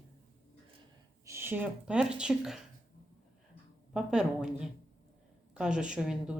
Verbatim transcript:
Ще перчик папероні. Кажуть, що він дуже